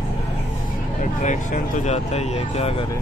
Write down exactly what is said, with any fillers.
Attraction तो जाता ही है, क्या करें।